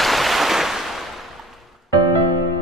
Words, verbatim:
(no speech)